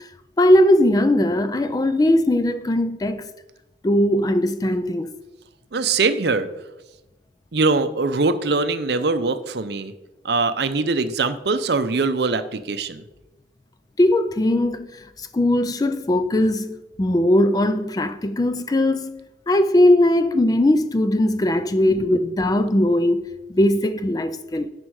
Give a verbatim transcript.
While I was younger, I always needed context to understand things. Uh, Same here. You know, rote learning never worked for me. Uh, I needed examples or real world application. Do you think schools should focus more on practical skills? I feel like many students graduate without knowing basic life skill.